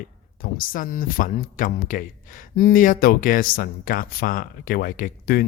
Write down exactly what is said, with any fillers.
同身份禁忌呢一度嘅神格化極為極端。